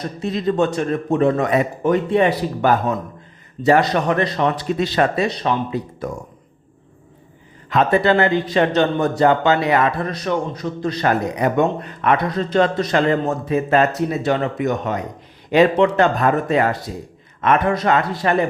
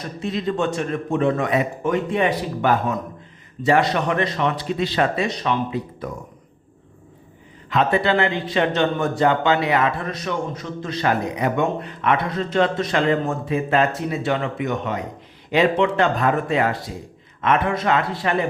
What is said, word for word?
তিরিশ বছরের পুরনো এক ঐতিহাসিক বাহন যা শহরের সংস্কৃতির সাথে সম্পৃক্ত। হাতে টানা রিক্সার জন্ম জাপানে আঠারোশো উনসত্তর সালে এবং আঠারোশো চুয়াত্তর সালের মধ্যে তা চীনে জনপ্রিয় হয়। এরপর তা ভারতে আসে। আঠারোশো আশি সালে